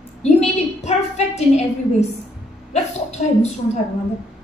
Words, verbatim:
You may be perfect in every ways. Let's talk to him, strong type, remember?